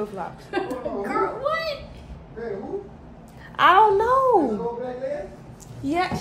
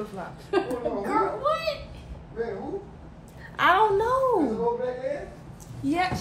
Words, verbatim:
Flocks. Girl, what? Man, who? I don't know. Yeah.